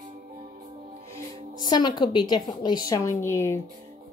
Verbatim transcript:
Someone could be definitely showing you